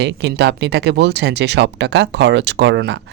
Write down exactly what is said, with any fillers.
কিন্তু আপনি তাকে বলছেন যে সব টাকা খরচ করো না।